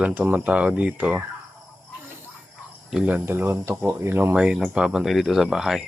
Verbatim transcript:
Walang pa mga tao dito. Ilan, dalawang toko. Yun lang may nagpapantay dito sa bahay.